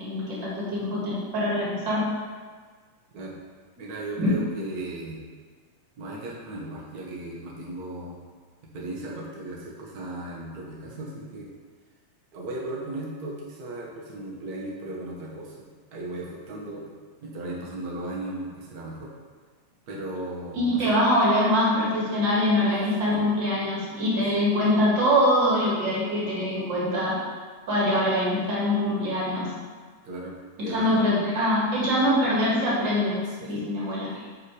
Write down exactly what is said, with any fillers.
en qué tanto tiempo tienes para regresar. Dale. Mira, yo creo que voy a quedarme en el mar, ya que no tengo experiencia aparte de hacer cosas en mi propia casa, así que voy a probar con esto. Quizás el próximo cumpleaños pruebe con otra cosa. Ahí voy ajustando mientras vayan pasando los años, que será mejor. Pero Y te vas a volver más profesional en organizar cumpleaños y tener en cuenta todo lo que hay que tener en cuenta para organizar un cumpleaños. claro, y Echando a además, perder, ah, echando a perder se aprende, dice mi abuela.